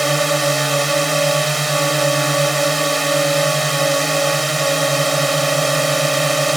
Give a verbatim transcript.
(no speech)